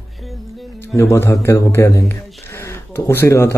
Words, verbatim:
जो बहुत हक है वो कह देंगे। तो उसी रात